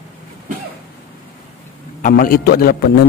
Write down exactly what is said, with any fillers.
Amal itu adalah penentu